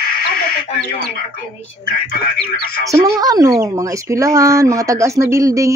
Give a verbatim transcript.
Sa mga ano, mga eskwelahan, mga tagas na building.